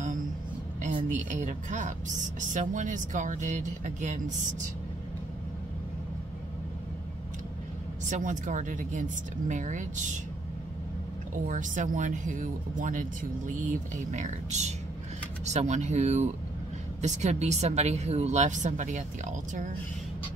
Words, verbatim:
Um, and the Eight of Cups. Someone is guarded against... Someone's guarded against marriage, or someone who wanted to leave a marriage. Someone who... This could be somebody who left somebody at the altar.